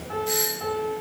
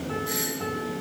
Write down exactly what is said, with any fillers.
(no speech)